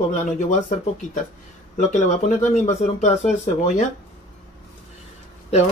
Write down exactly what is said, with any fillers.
poblano. Yo voy a hacer poquitas. Lo que le voy a poner también va a ser un pedazo de cebolla.